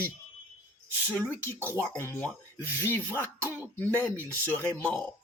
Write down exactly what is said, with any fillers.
celui qui croit en moi vivra quand même il serait mort.